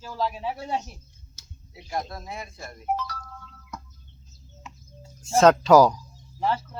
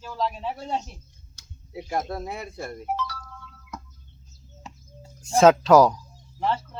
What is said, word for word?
કેવું લાગે નીકળી જશે એક કાતો નેર છે હવે છઠ્ઠો લાસ્ટ